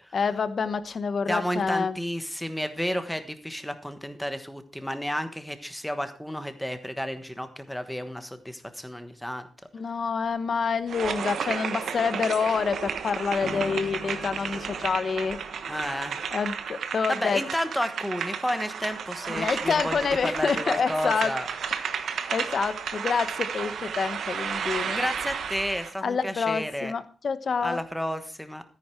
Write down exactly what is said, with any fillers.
Eh vabbè, ma ce ne vorrà Siamo in sempre. tantissimi, è vero che è difficile accontentare tutti, ma neanche che ci sia qualcuno che deve pregare in ginocchio per avere una soddisfazione ogni tanto. No, eh, ma è lunga, cioè non basterebbero ore per parlare dei, dei canoni sociali. Eh. Eh, te l'ho Vabbè, detto. intanto alcuni, poi nel tempo se Nel ti ho tempo voglia ne... di parlare di Esatto, qualcosa. esatto, grazie per il tuo tempo, quindi. Grazie a te, è stato un Alla piacere. prossima. Ciao Alla ciao. prossima.